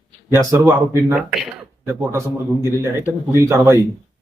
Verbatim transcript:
या सर्व आरोपींना त्या कोर्टासमोर घेऊन गेलेले आहेत आणि पुढील कारवाई